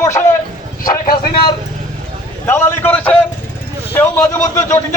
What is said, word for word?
বসে শেখ হাসিনার দালালি করেছেন, কেউ মাঝে মধ্যে জটিল